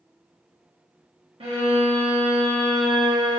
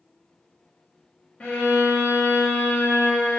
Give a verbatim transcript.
(no speech)